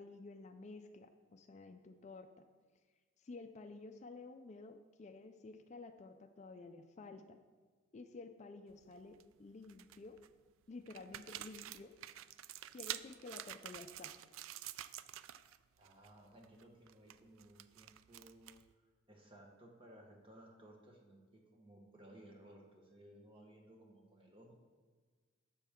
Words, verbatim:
palillo en la mezcla, o sea, en tu torta. Si el palillo sale húmedo, quiere decir que a la torta todavía le falta. Y si el palillo sale limpio, literalmente limpio, quiere decir que la torta ya está. Ah, yo lo que no hay como un tiempo exacto para hacer todas las tortas, sino que como prueba y error, entonces no va viendo como con el ojo.